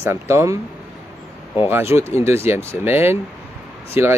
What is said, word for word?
symptômes, on rajoute une deuxième semaine. S'il